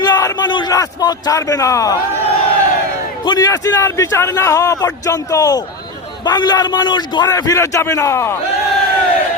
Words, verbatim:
বাংলার মানুষ রাজপথ ছাড়বে না। খুনি হাসিনার বিচার না হওয়া পর্যন্ত বাংলার মানুষ ঘরে ফিরে যাবে না।